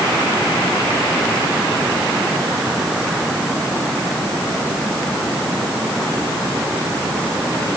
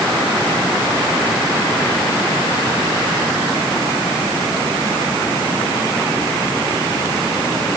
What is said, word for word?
(no speech)